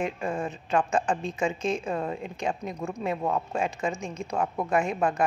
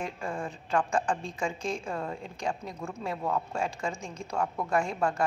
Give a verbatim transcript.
रब्ता अभी करके इनके अपने ग्रुप में वो आपको ऐड कर देंगी, तो आपको गाहे बागा